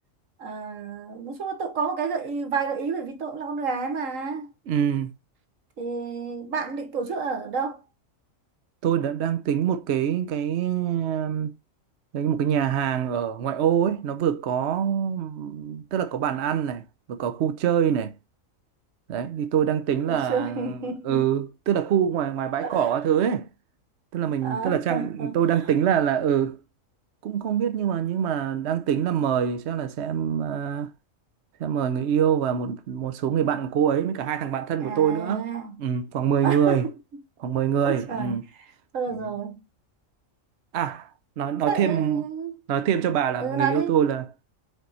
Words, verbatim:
À, nói chung là tự có một cái gợi ý, vài gợi ý bởi vì tôi cũng là con gái mà. Ừ, Thì bạn định tổ chức ở đâu? tôi đã đang tính một cái cái um, cái một cái nhà hàng ở ngoại ô ấy, nó vừa có, tức là có bàn ăn này, vừa có khu chơi này. Đấy, thì tôi đang tính Vui là, chơi. ừ, tức là khu ngoài ngoài bãi cỏ các thứ ấy. Tức là mình, tức là À, trang tôi đang tính là là ừ, cũng không biết, nhưng mà nhưng mà đang tính là mời, chắc là sẽ à, sẽ mời người yêu và một một số người bạn của cô ấy với cả hai thằng bạn thân của tôi nữa. à. Ừ, khoảng mười người, khoảng mười Ôi người. Ừ. trời. Thôi được rồi. À, nói nói Thế thêm nói thêm cho bà là ừ, người nói yêu đi. tôi là